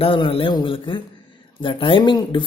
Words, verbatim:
ரெண்டாவது நாள்லேயே உங்களுக்கு இந்த டைமிங் டிஃப்